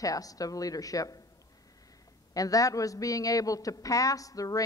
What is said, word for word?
test of leadership, and that was being able to pass the